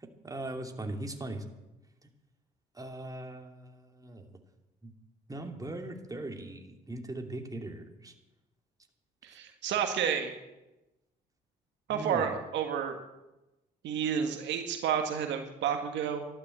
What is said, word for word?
Uh, it was funny. He's funny. Uh, number thirty, into the big hitters. Sasuke. How far over? He is eight spots ahead of Bakugo.